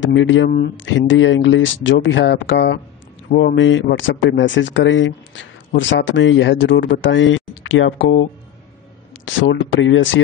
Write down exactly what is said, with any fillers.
medium Hindi या English जो भी है आपका, वो हमें व्हाट्सएप पे मैसेज करें और साथ में यह ज़रूर बताएं कि आपको सोल्ड प्रीवियस ईयर